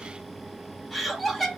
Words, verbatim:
What?